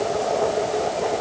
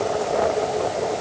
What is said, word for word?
(no speech)